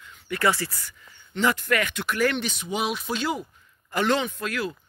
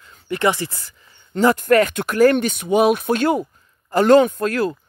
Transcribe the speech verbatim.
because it's not fair to claim this world for you, alone for you.